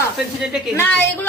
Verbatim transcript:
না এগুলো